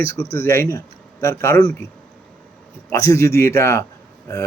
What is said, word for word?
করতে যাই না, তার কারণ কি? পাশে যদি এটা